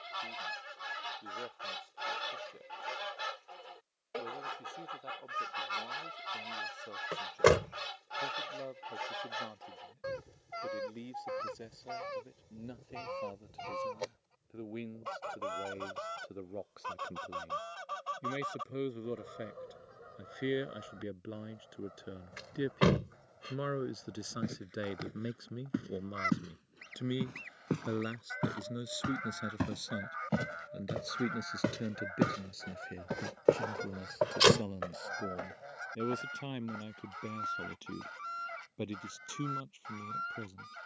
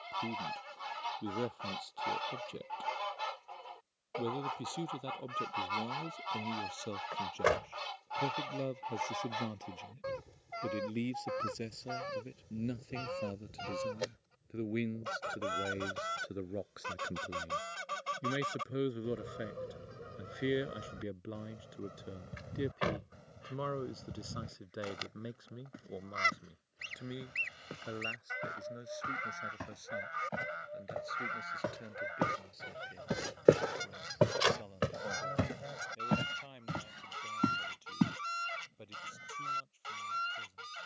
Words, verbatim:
achievement with reference to your object. Whether the pursuit of that object is wise, only yourself can judge. Perfect love has this advantage in it, that it leaves the possessor of it nothing further to desire. To the winds, to the waves, to the rocks I complain. You may suppose with what effect. I fear I shall be obliged to return. Dear Paul, tomorrow is the decisive day that makes me or mars me. To me, alas, there is no sweetness out of her sight, and that sweetness is turned to bitterness, I fear, to gentleness, to sullenness. There was a time when I could bear solitude, but it is too much for me at present.